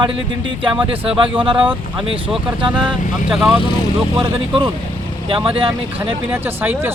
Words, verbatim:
काढलेली दिंडी त्यामध्ये सहभागी होणार आहोत। आम्ही स्वखर्चानं आमच्या गावातून लोकवर्गणी करून त्यामध्ये आम्ही खाण्यापिण्याचे साहित्य